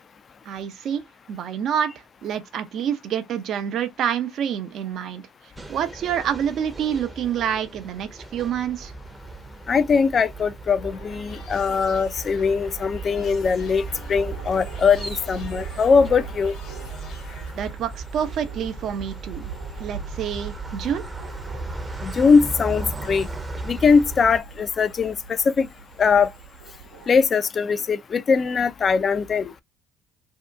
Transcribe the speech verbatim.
I see. Why not? Let's at least get a general time frame in mind. What's your availability looking like in the next few months? I think I could probably uh, swing something in the late spring or early summer. How about you? That works perfectly for me too. Let's say June? June sounds great. We can start researching specific uh, places to visit within uh, Thailand then.